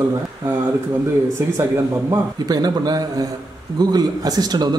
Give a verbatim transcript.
சொல்கிறேன். அதுக்கு வந்து செவி சாக்கி தான் பார்ப்போமா. இப்போ என்ன பண்ண, கூகுள் அசிஸ்டண்ட் வந்து